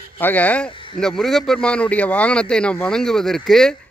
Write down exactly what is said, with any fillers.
ஆக இந்த முருகப்பெருமானுடைய வாகனத்தை நாம் வணங்குவதற்கு